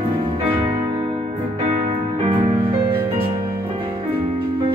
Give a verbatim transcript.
(no speech)